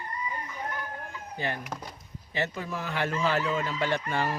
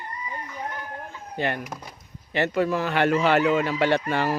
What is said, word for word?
Yan. Yan po yung mga halo-halo ng balat ng